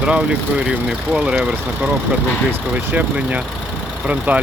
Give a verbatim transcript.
Гідравлікою, рівний пол, реверсна коробка, двохдискове щеплення, фронтальний.